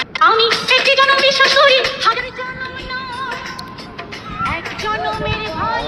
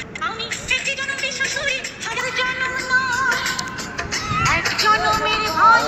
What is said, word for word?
আমি একটি জনম বিশ্বাস করি হাজার জনম নয় এক জনমের ভয়